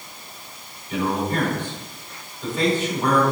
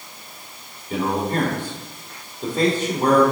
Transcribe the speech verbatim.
General appearance. The faith should wear